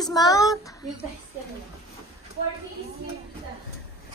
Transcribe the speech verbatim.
Mount.